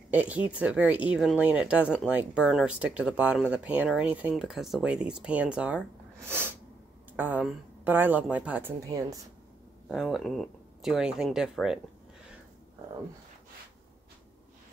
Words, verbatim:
it heats it very evenly, and it doesn't like burn or stick to the bottom of the pan or anything because of the way these pans are. Um, but I love my pots and pans. I wouldn't do anything different. Um,